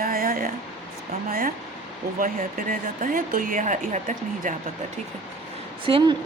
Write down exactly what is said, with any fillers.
आया या स्पर्म आया वो वह हेयर पे रह जाता है, तो ये यहाँ तक नहीं जा पाता। ठीक है, सेम